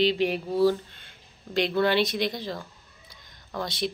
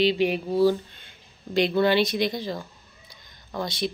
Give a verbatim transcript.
বেগুন বেগুন আনিছি দেখেছো আমার শীত